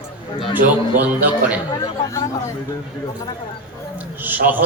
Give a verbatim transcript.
চোখ বন্ধ করে সহজ